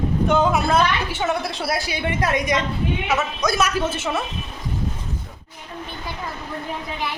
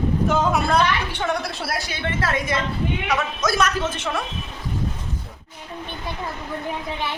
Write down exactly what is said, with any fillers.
তো আমরা কৃষ্ণনগর থেকে সোজা আসি এই বাড়িতে। আর এই যে আবার ওই যে মাকি বলছে শোনো